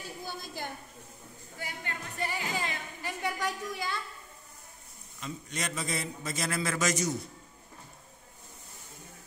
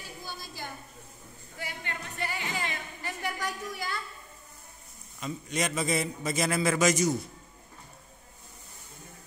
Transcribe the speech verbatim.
Buang aja. Ke ember masuk ember. Ember baju ya. Lihat bagian bagian ember baju.